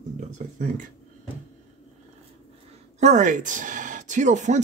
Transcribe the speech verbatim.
It does, I think. All right, Tito Fuentes.